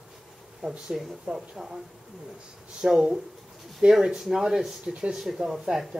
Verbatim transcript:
of seeing a photon. Yes. So there it's not a statistical effect